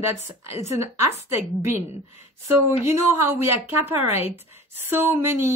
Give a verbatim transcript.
That's, it's an Aztec bean. So you know how we accaparate so many